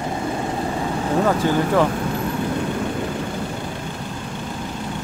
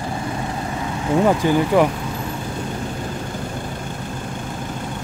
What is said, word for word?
È un accenito.